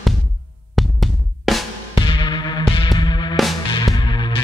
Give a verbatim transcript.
(no speech)